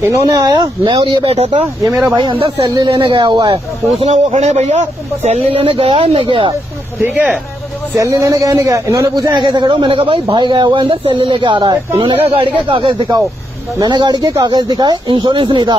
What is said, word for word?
इन्होंने आया, मैं और ये बैठा था, ये मेरा भाई अंदर सैलरी लेने गया हुआ है, पूछना वो खड़े भैया सैलरी लेने गया है नहीं गया, ठीक है सैलरी लेने गया नहीं गया। इन्होंने पूछा है कैसे खड़े हो, मैंने कहा भाई भाई गया हुआ है अंदर सैलरी लेके आ रहा है। इन्होंने कहा गाड़ी के कागज दिखाओ, मैंने गाड़ी के कागज दिखाए, इंश्योरेंस नहीं था।